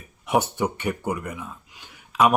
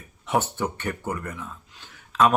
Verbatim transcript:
হস্তক্ষেপ করবে না।